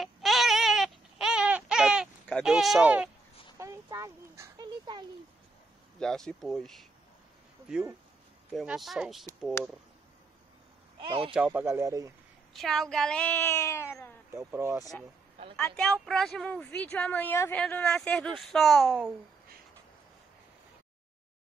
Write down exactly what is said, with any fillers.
Cadê o sol? Ele tá ali, ele tá ali. Já se pôs. Viu? Temos sol se pôr. Dá um tchau pra galera aí. Tchau, galera. Até o próximo. Até o próximo vídeo amanhã, vendo o nascer do sol.